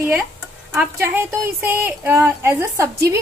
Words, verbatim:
है। आप चाहे तो इसे एज अ सब्जी भी